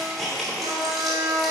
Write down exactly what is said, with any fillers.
(no speech)